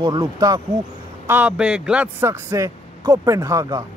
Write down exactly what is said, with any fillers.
vor lupta cu A B Gladsaxe Copenhaga.